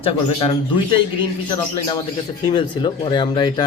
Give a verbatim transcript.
করবে, কারণ দুইটাই গ্রিন ফিচার অফলাইন আমাদের কাছে ফিমেল ছিল, পরে আমরা এটা